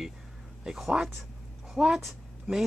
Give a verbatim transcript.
Like, what? What?